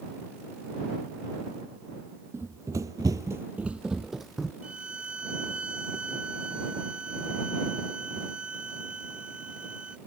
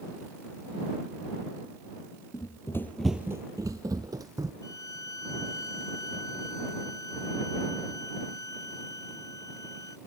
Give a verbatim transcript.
(no speech)